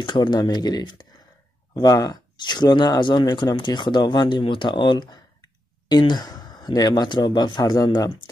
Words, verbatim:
کار نمی گرفت و شکرانه از آن میکنم که خداوند متعال این نعمت را به فرزندم